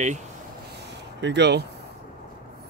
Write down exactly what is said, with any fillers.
Okay, here you go.